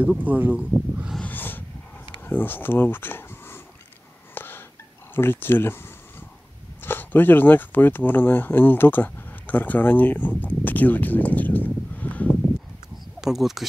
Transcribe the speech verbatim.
Еду положил. С ловушкой. Улетели. То я теперь знаю, как поют вороны. Они не только каркар, они такие звуки издают интересные. Погодка